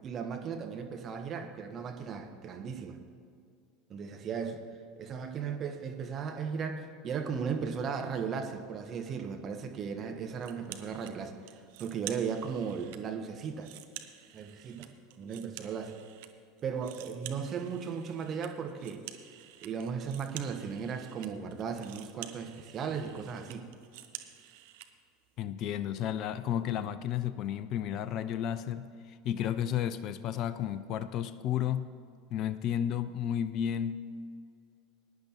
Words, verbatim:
Y la máquina también empezaba a girar, que era una máquina grandísima, donde se hacía eso. Esa máquina empe- empezaba a girar y era como una impresora a rayo láser, por así decirlo. Me parece que era, esa era una impresora a rayo láser, porque yo le veía como la lucecita, la lucecita, una impresora láser. Pero eh, no sé mucho, mucho más de allá porque, digamos, esas máquinas las tienen eran como guardadas en unos cuartos especiales y cosas así. Entiendo, o sea, la- como que la máquina se ponía a imprimir a rayo láser y creo que eso después pasaba como un cuarto oscuro. No entiendo muy bien